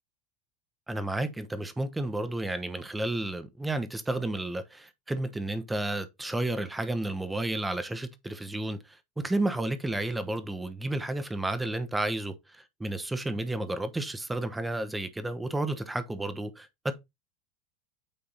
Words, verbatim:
أنا معاك، أنت مش ممكن برضه يعني من خلال يعني تستخدم ال خدمة إن أنت تشيّر الحاجة من الموبايل على شاشة التلفزيون، وتلِم حواليك العيلة برضه، وتجيب الحاجة في الميعاد اللي أنت عايزه من السوشيال ميديا، ما جرّبتش تستخدم حاجة زي كده؟ وتقعدوا تضحكوا برضه، فت